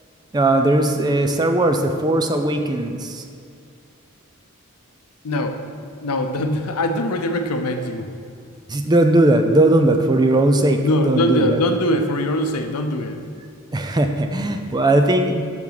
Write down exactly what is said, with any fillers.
Uh, there's uh, Star Wars: The Force Awakens. No, no, I don't really recommend you. Just don't do that. Don't do that for your own sake. No, don't, don't do that. that. Don't do it for your own sake. Don't do it. Well, I think